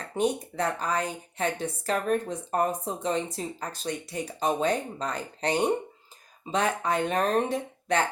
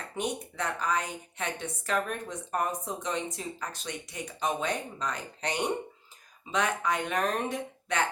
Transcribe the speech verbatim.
technique that I had discovered was also going to actually take away my pain. But I learned that